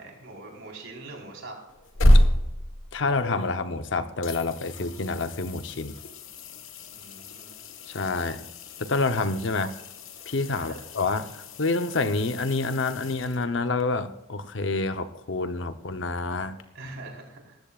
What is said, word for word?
หมูหมูชิ้นหรือหมูสับถ้าเราทำเราทำหมูสับแต่เวลาเราไปซื้อกินเราซื้อหมูชิ้นใช่แล้วตอนเราทำใช่ไหมพี่สาวบอกว่าเฮ้ยต้องใส่นี้อันนี้อันนั้นอันนี้อันนั้นนะเราก็แบบโอเคขอบคุณขอบคุณนะ